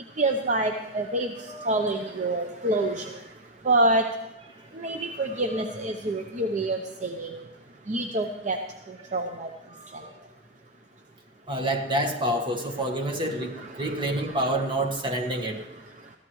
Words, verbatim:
It feels like uh, they've stolen your closure. But maybe forgiveness is your, your way of saying you don't get to control my consent. Uh, like that's powerful. So forgiveness is re- reclaiming power, not surrendering it.